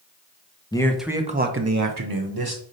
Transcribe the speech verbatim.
Near three o'clock in the afternoon, this